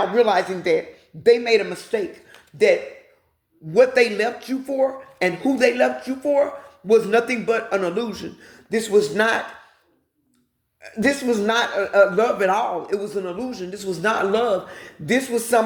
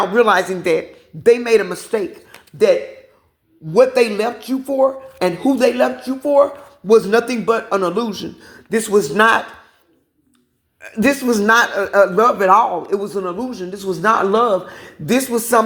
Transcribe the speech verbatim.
realizing that they made a mistake, that what they left you for and who they left you for was nothing but an illusion. This was not, this was not a, a love at all. It was an illusion. This was not love. This was something